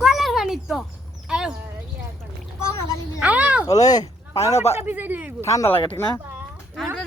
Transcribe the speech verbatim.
কলের পানি তো আয় কম লাগা আয় ওলে পানি ঠান্ডা লাগে ঠিক না